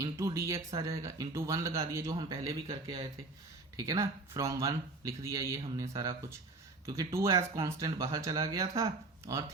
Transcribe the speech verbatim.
into D x आ जाएगा, into one लगा दिए जो हम पहले भी करके आए थे, ठीक है ना, फ्रॉम वन लिख दिया ये हमने सारा कुछ, क्योंकि टू एज कांस्टेंट बाहर चला गया था और